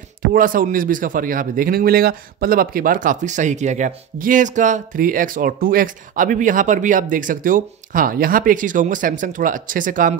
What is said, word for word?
थोड़ा सा उन्नीस बीस का फर्क यहाँ पे देखने को मिलेगा, मतलब आपकी बार काफ़ी सही किया गया। ये है इसका थ्री एक्स और टू एक्स। अभी भी यहाँ पर भी आप देख सकते हो, हाँ यहाँ पे एक चीज़ कहूँगा, सैमसंग थोड़ा अच्छे से काम